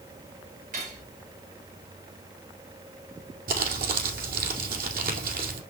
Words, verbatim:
(no speech)